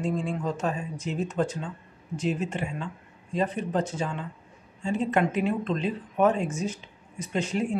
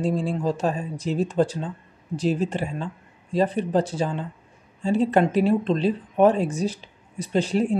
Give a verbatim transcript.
Hindi meaning होता है जीवित बचना, जीवित रहना या फिर बच जाना, यानी कि कंटिन्यू टू लिव और एग्जिस्ट स्पेशली इन